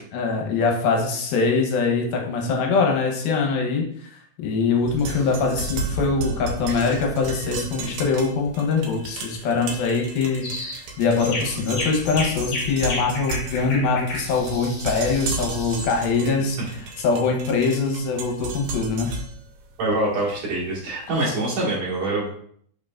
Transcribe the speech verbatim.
É, e a fase seis aí tá começando agora, né? Esse ano aí. E o último filme da fase cinco foi o Capitão América, a fase seis como estreou com o Thunderbolts. Esperamos aí que dê a volta por cima. Eu estou esperançoso que a Marvel, o grande Marvel que salvou impérios, salvou carreiras, salvou empresas, voltou com tudo, né? Vai voltar aos trilhos. Ah, mas como saber, amigo? Agora